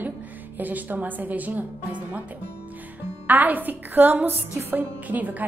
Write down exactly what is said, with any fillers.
e a gente tomou uma cervejinha, mas no motel. Ai, ficamos, que foi incrível, cara.